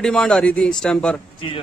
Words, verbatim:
Demand आ रही थी इस टाइम पर।